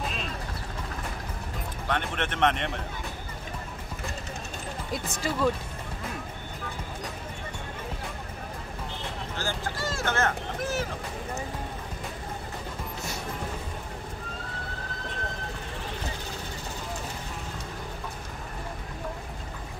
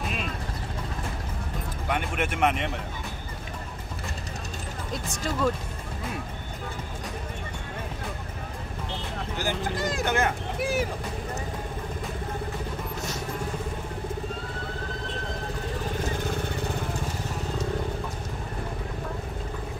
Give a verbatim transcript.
पानीपुरीची मानी आहे मला. It's too good.